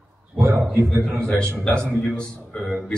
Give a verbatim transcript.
Well, if the transaction doesn't use uh, this